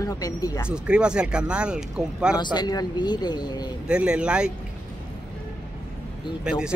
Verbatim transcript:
Los bendiga. Suscríbase al canal, comparta. No se le olvide. Denle like. Y bendiciones.